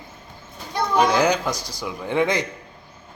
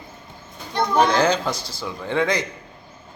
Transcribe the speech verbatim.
First சொல்றேன். டேய்